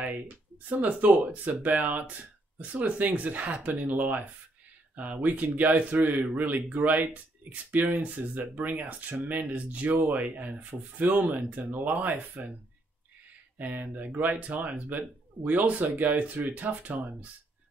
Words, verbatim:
Some of the thoughts about the sort of things that happen in life. Uh, we can go through really great experiences that bring us tremendous joy and fulfillment and life and and uh, great times, but we also go through tough times,